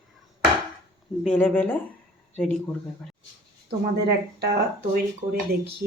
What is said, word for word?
বেলে বেলে রেডি করবে। এবার তোমাদের একটা তৈরি করে দেখিয়ে